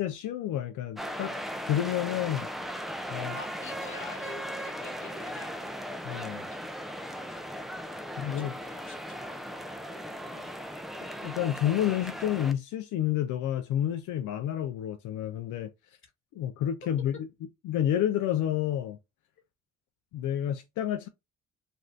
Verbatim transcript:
쉬운 거야. 그러니까 딱 들으면은 어, 어, 일단 전문 음식점이 있을 수 있는데 너가 전문 음식점이 많아라고 물어봤잖아. 근데 어, 그렇게 뭐, 그러니까 예를 들어서 내가 식당을 찾